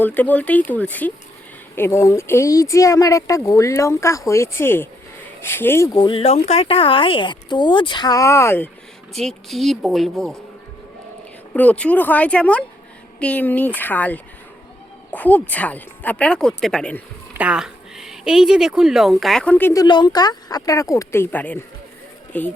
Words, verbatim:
বলতে বলতেই তুলছি। এবং এই যে আমার একটা গোল লঙ্কা হয়েছে, সেই গোল লঙ্কাটা এত ঝাল যে কি বলবো, প্রচুর হয় যেমন তেমনি ঝাল, খুব ঝাল। আপনারা করতে পারেন। তা এই যে দেখুন লঙ্কা, এখন কিন্তু লঙ্কা আপনারা করতেই পারেন। এই